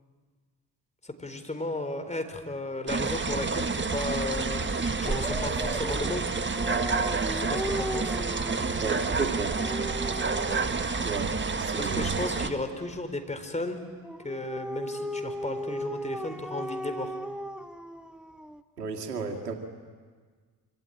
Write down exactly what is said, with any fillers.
Ça peut justement euh, être euh, la raison pour laquelle je ne pas, ressens pas forcément le mot. Je sais pas ce que t'en penses. Ouais, complètement. Parce que je pense qu'il y aura toujours des personnes que même si tu leur parles tous les jours au téléphone, tu auras envie de les voir. Oui, c'est vrai.